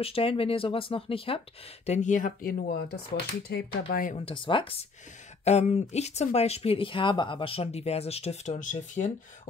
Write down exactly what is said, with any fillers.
bestellen, wenn ihr sowas noch nicht habt. Denn hier habt ihr nur das Washi-Tape dabei und das Wachs. Ähm, ich zum Beispiel, ich habe aber schon diverse Stifte und Schiffchen